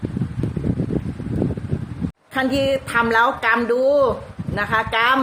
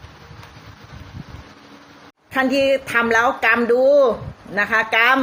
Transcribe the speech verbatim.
ท่านที่ทำแล้วกำดูนะคะกำ